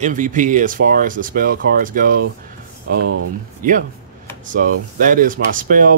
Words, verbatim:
M V P as far as the spell cards go. Um, yeah, so that is my spell